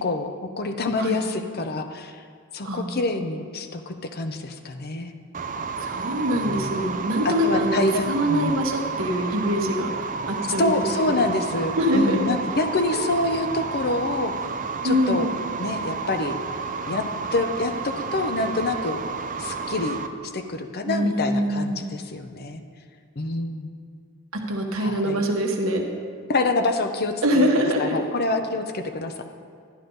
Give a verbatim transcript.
構埃溜まりやすいから、そこきれいにしとくって感じですかね。そうなんですね。なんとあとなくあのは大使わない場所っていうイメージがあっちゃうんそう、ですけど。そうなんです。うん、なんか逆にそういうところをちょっとね、うん。やっぱりやっとやっとくとなんとなくすっきりしてくるかうなみたいな感じでん。すよね。うん。あとは平らはい。な場所ですね。平らな場所を気をつけてください。もうこれは気をつけてください。